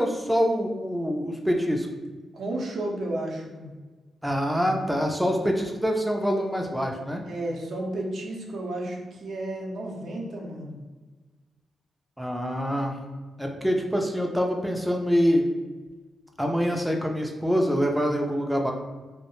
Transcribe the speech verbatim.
ou só o, o, os petiscos? Com o chopp, eu acho. Ah, tá. Só os petiscos deve ser um valor mais baixo, né? É, só o petisco eu acho que é noventa, mano. Ah, é porque, tipo assim, eu tava pensando em amanhã sair com a minha esposa, levar ela em algum lugar bacana.